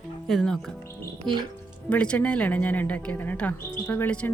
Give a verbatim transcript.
ഇത് നോക്കാം. ഈ വെളിച്ചെണ്ണയിലാണ് ഞാൻ ഉണ്ടാക്കിയേക്കുന്നത് കേട്ടോ. അപ്പോൾ വെളിച്ചെണ്ണ